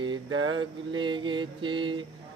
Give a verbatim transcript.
দাগ লেগেছে